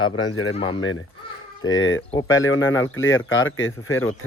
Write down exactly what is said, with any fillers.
ਖਬਰਾਂ ਜਿਹੜੇ ਮਾਮੇ ਨੇ ਤੇ ਉਹ ਪਹਿਲੇ ਉਹਨਾਂ ਨਾਲ ਕਲੀਅਰ ਕਰਕੇ ਫਿਰ ਉੱਥੇ